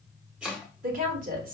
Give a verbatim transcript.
The Countess